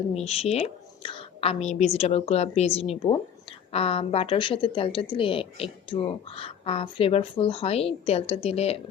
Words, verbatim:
মিশিয়ে আমি ভেজিটেবলগুলো ভেজে নিব। বাটারের সাথে তেলটা দিলে একটু ফ্লেভারফুল হয়, তেলটা দিলে